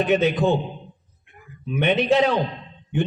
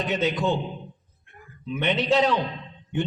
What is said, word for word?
के देखो, मैं नहीं कह रहा हूं।